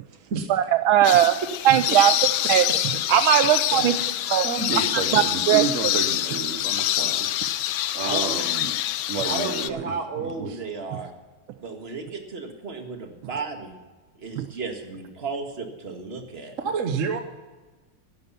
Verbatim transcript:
But uh, thank you. I appreciate it. I might look funny. I don't care how old they are, but when they get to the point where the body is just repulsive to look at. What is your